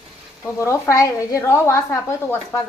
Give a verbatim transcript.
तो बरो फ्राय हेजे रॉ वास आहा पळय तो वचपा